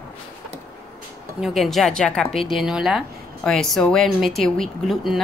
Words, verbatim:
Nou gen jaja ka pede nou la. Alright, so we mette wheat gluten